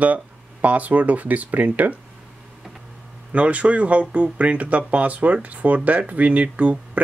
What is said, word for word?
the password of this printer. Now I'll show you how to print the password. For that we need to press